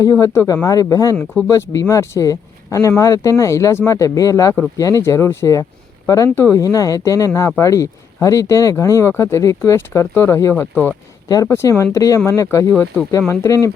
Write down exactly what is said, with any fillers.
કહ્યું હતું કે મારી બહેન ખૂબ જ બીમાર છે અને મારે તેના ઈલાજ માટે બે લાખ રૂપિયાની જરૂર છે, પરંતુ હિનાએ તેને ના પાડી. હરી તેને ઘણી વખત રિક્વેસ્ટ કરતો રહ્યો હતો. ત્યાર પછી મંત્રીએ મને કહ્યું હતું કે મંત્રીની